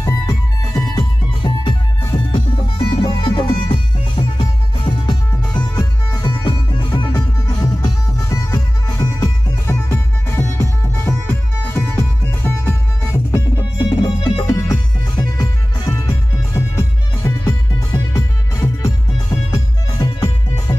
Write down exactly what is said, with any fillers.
(no speech)